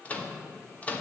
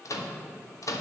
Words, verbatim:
(no speech)